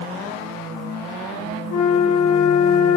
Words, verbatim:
(no speech)